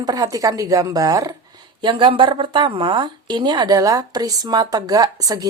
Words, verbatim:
Perhatikan di gambar. Yang gambar pertama ini adalah prisma tegak segi